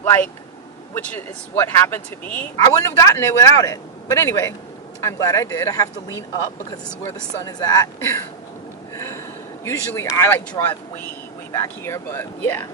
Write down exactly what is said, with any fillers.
like, which is what happened to me, I wouldn't have gotten it without it. But anyway, I'm glad I did. I have to lean up because this is where the sun is at. Usually I like drive way, way back here, but yeah.